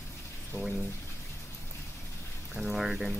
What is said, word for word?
So in convert in